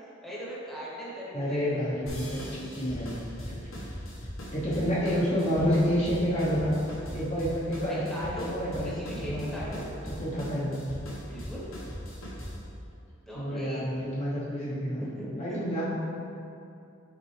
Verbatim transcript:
अरे भाई ये तो तुमने एक उसको नॉर्मल सी शेप में काट दो एक बार एक बार काट दो किसी भी शेप में काट दो उठाता है बिल्कुल तो ये तुम्हारा कोई भाई तुम जा